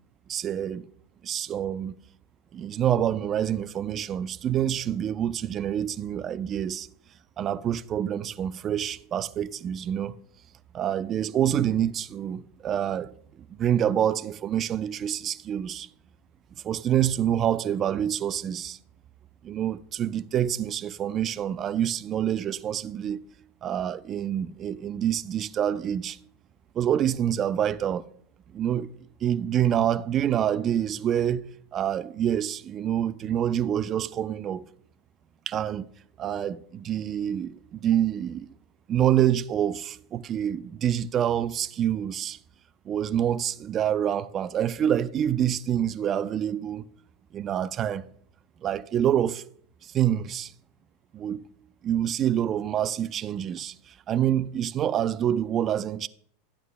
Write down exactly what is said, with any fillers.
It's, uh, it's, um, it's not about memorizing information. Students should be able to generate new ideas and approach problems from fresh perspectives. You know, uh, there's also the need to uh, bring about information literacy skills for students to know how to evaluate sources, you know, to detect misinformation and use knowledge responsibly uh, in, in in this digital age. Because all these things are vital. You know, in, during our during our days where uh, yes, you know, technology was just coming up, and uh, the the knowledge of okay digital skills was not that rampant. I feel like if these things were available in our time, like a lot of things would you will see a lot of massive changes. I mean, it's not as though the world hasn't changed.